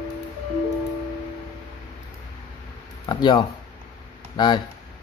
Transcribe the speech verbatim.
bắt vô đây